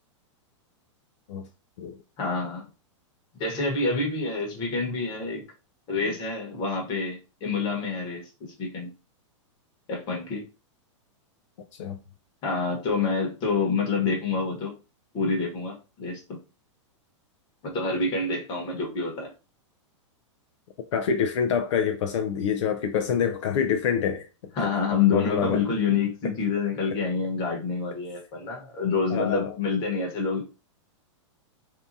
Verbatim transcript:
Okay. हाँ, जैसे अभी अभी भी है, इस वीकेंड भी है एक रेस है वहां पे, इमोला में है रेस इस वीकेंड, एफ वन की। अच्छा। हाँ, तो मैं तो मतलब देखूंगा वो तो, पूरी देखूंगा रेस तो। मैं तो हर वीकेंड देखता हूँ मैं, जो भी होता है। वो काफी डिफरेंट आपका ये पसंद, ये जो आपकी पसंद है वो काफी डिफरेंट है हाँ हाँ, हम दोनों फॉर्मूला का वन। बिल्कुल यूनिक सी चीजें निकल के आई हैं, गार्डनिंग और ये अपन ना रोज मतलब हाँ। मिलते नहीं ऐसे लोग।